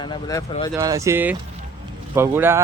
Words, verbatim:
આના બધા ફરવા જવાના છે ભગુડા.